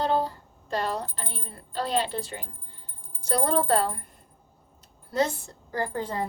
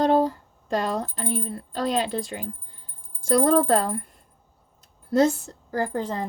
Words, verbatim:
little bell. I don't even... Oh, yeah, it does ring. So, a little bell. This represents